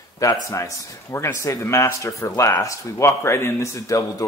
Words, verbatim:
That's nice. We're going to save the master for last. We walk right in. This is double door.